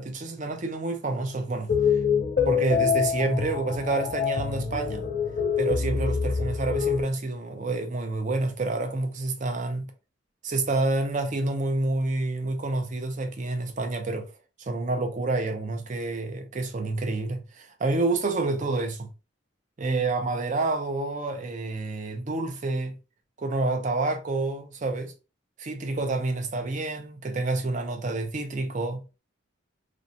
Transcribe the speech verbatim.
De hecho, se están haciendo muy famosos, bueno, porque desde siempre, lo que pasa es que ahora están llegando a España, pero siempre los perfumes árabes siempre han sido eh, muy, muy buenos, pero ahora como que se están, se están haciendo muy, muy, muy conocidos aquí en España, pero son una locura y algunos que, que son increíbles. A mí me gusta sobre todo eso, eh, amaderado, eh, dulce, con olor a tabaco, ¿sabes? Cítrico también está bien, que tenga así una nota de cítrico.